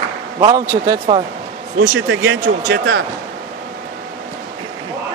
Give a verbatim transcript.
Момчета, това е. Слушайте, Генчо, момчета.